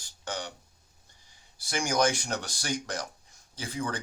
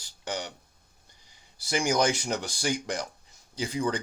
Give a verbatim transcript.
uh, simulation of a seatbelt. If you were to